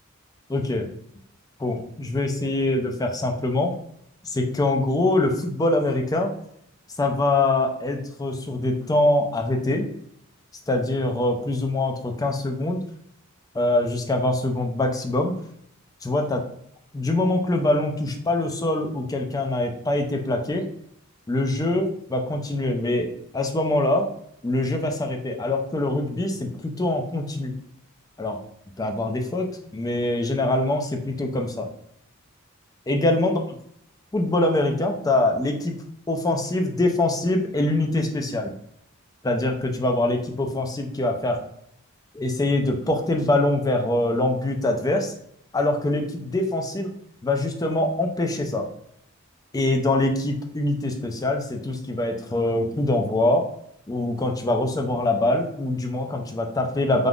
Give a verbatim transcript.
Ok. Bon, je vais essayer de faire simplement. C'est qu'en gros, le football américain, ça va être sur des temps arrêtés, c'est-à-dire euh, plus ou moins entre quinze secondes euh, jusqu'à vingt secondes maximum. Tu vois, t'as- du moment que le ballon touche pas le sol ou quelqu'un n'a pas été plaqué, le jeu va continuer. Mais à ce moment-là, le jeu va s'arrêter. Alors que le rugby, c'est plutôt en continu. Alors, il peut y avoir des fautes, mais généralement, c'est plutôt comme ça. Également, dans le football américain, tu as l'équipe offensive, défensive et l'unité spéciale. C'est-à-dire que tu vas avoir l'équipe offensive qui va faire essayer de porter le ballon vers euh, l'embut adverse, alors que l'équipe défensive va justement empêcher ça. Et dans l'équipe unité spéciale, c'est tout ce qui va être euh, coup d'envoi, ou quand tu vas recevoir la balle, ou du moins quand tu vas taper la balle.